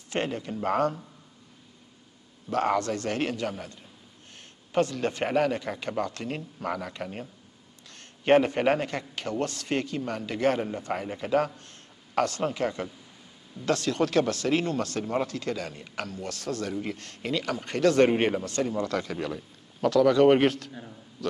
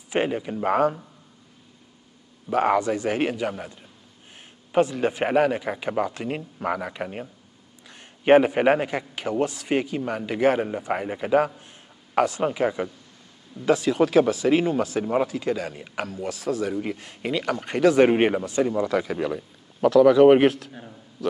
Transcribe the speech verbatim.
فعلێکن بەعام بە ئاعزای زاهری ئەنجام نادرێن پس لە فعلانێکە کە باتینین معناکانیان یا لە فعلانێکە کە وەسفێکی ماندەگارن لە فاعیلەکەدا ئاسڵان کاکە دەستی خۆت کە بەسەرین و مەسەری مەڕەتی تێدا نیە ئەم وەسفە زەروریە یعنی ئەم قەیدە زەروریە لە مەسەری مەڕەتا کە بێڵێ مەطلبەکە وەرگرت